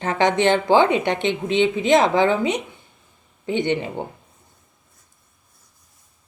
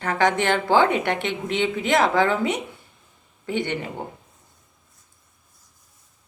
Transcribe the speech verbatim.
ঢাকা দেওয়ার পর এটাকে ঘুরিয়ে ফিরিয়ে আবার আমি ভেজে নেব।